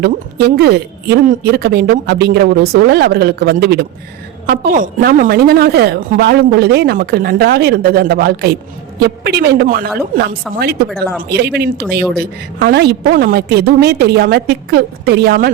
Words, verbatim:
எங்கு இருக்க வேண்டும் அப்படிங்கிற ஒரு சூழல் அவர்களுக்கு வந்துவிடும். அப்போ நாம மனிதனாக வாழும் பொழுதே நமக்கு நன்றாக இருந்தது அந்த வாழ்க்கை. எப்படி வேண்டுமானாலும் நாம் சமாளித்து விடலாம் இறைவனின் துணையோடு. ஆனா இப்போ நமக்கு எதுவுமே தெரியாம திக்கு தெரியாம